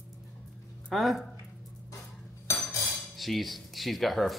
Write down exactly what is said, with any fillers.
Huh? She's she's got her